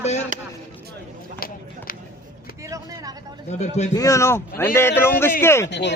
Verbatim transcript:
Number twenty. Yun o. Hindi, ito longest ka eh.